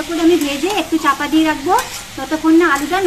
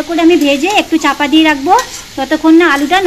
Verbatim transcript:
আমি ভেজে একটু চাপা দিয়ে রাখবো ততক্ষণ না আলুটা